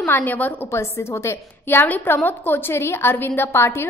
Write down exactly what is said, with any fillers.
मान्यवर उपस्थित होते। यावेळी प्रमोद कोचेरी, अरविंद पाटील,